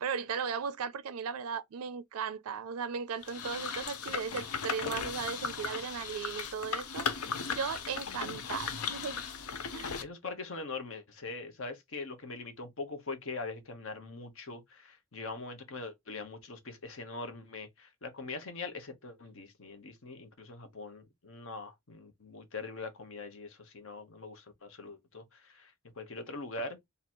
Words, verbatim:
pero ahorita lo voy a buscar porque a mí la verdad me encanta, o sea, me encantan todas estas actividades extremas, o sea, de sentir adrenalina y todo esto. Yo encantada. Esos parques son enormes, ¿eh? Sabes que lo que me limitó un poco fue que había que caminar mucho. Llegaba un momento que me dolían mucho los pies, es enorme. La comida es genial, excepto en Disney. En Disney, incluso en Japón, no, muy terrible la comida allí, eso sí, no, no me gusta en absoluto. En cualquier otro lugar,